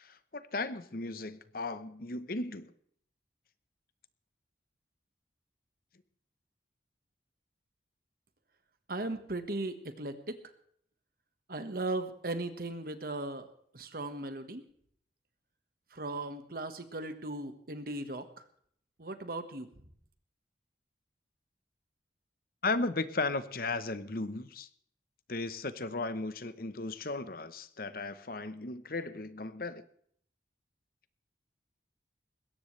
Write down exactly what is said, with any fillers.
What kind of music are you into? I am pretty eclectic. I love anything with a strong melody, from classical to indie rock. What about you? I'm a big fan of jazz and blues. There is such a raw emotion in those genres that I find incredibly compelling.